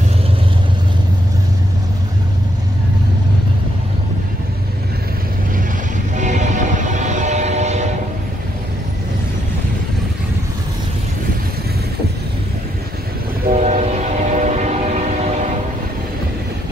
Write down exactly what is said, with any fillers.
(no speech)